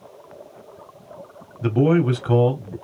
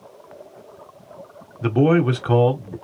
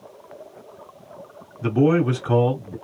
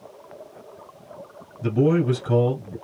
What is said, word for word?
The boy was called